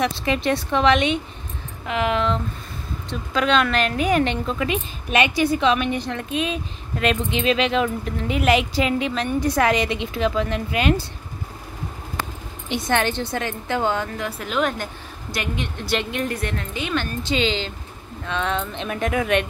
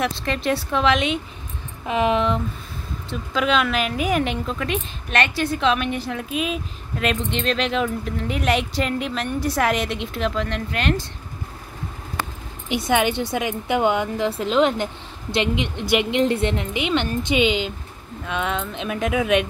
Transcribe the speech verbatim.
Subscribe చేసుకోవాలి. సూపర్గా ఉన్నాయండి. అండ్ ఇంకొకటి లైక్ చేసి కామెంట్ చేసిన వాళ్ళకి రేపు గివ్ అవేగా ఉంటుందండి. లైక్ చేయండి, మంచి శారీ అయితే గిఫ్ట్గా పొందండి ఫ్రెండ్స్. ఈ శారీ చూసారా ఎంత బాగుందో అసలు. అండ్ జంగిల్ జంగిల్ డిజైన్ అండి, మంచి ఏమంటారు రెడ్